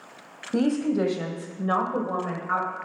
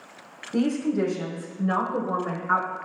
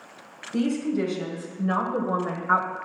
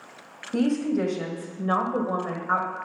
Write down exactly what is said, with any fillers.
These conditions knock a woman out